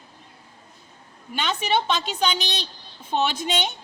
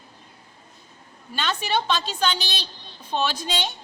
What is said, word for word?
ना सिर्फ पाकिस्तानी फौज ने